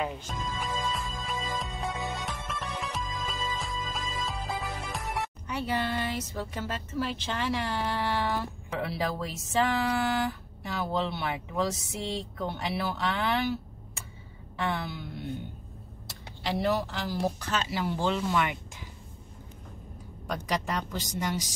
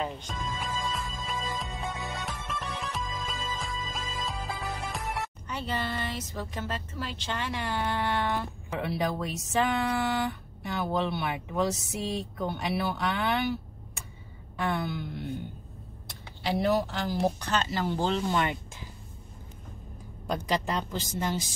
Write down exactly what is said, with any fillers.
Hi guys, welcome back to my channel. We're on the way sa na Walmart. We'll see kung ano ang um ano ang mukha ng Walmart pagkatapos ng